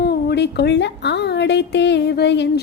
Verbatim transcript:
மூடிக்கொள்ள ஆடை தேவை என்று